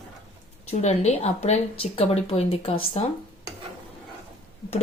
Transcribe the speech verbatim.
చూడండి అప్పుడే చిక్కబడిపోయింది కాస్త. ఇప్పుడు